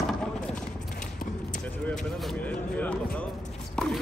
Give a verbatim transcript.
Ya se voy apenas a mirar el pasado.